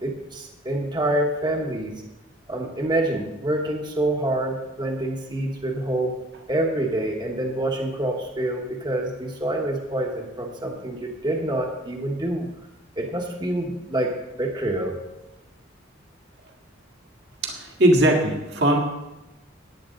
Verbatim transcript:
its entire families. Um, imagine working so hard, planting seeds with hope every day, and then watching crops fail because the soil is poisoned from something you did not even do. It must feel like betrayal. Exactly. Farm